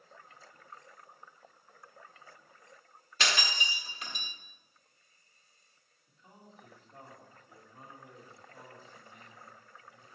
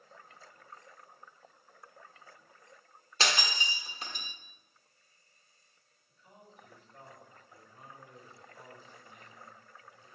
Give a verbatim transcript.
Carlton is known for a monolithic forest community.